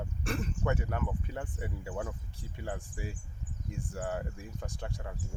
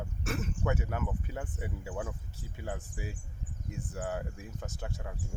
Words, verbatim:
quite a number of pillars, and one of the key pillars there is uh, the infrastructural development.